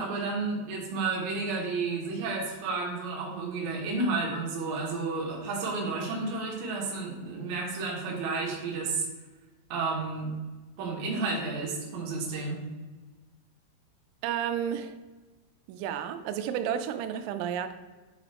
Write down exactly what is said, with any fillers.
Aber dann jetzt mal weniger die Sicherheitsfragen, sondern auch irgendwie der Inhalt und so. Also hast du auch in Deutschland unterrichtet? Hast du, merkst du da einen Vergleich, wie das ähm, vom Inhalt her ist, vom System? Ähm, ja, also ich habe in Deutschland mein Referendariat